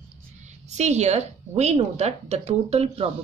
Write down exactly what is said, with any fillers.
See here, we know that the total probability